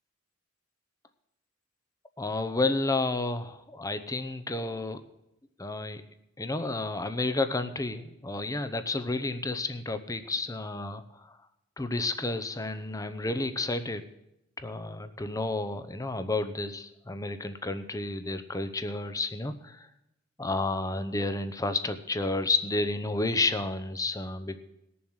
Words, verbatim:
Uh, well, uh, I think uh, uh, you know uh, America country. Oh yeah, that's a really interesting topics uh, to discuss, and I'm really excited uh, to know you know about this American country, their cultures, you know, uh, their infrastructures, their innovations. Uh,